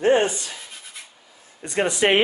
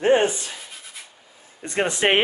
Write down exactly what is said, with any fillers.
This is going to stay